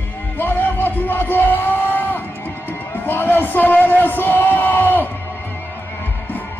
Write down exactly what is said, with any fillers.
Valeu, Moto Lagoa! Valeu, São Lourenço!